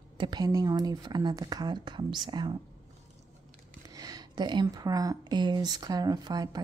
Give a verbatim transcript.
depending on if another card comes out. The Emperor is clarified by